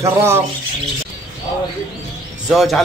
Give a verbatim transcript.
كرار زوج على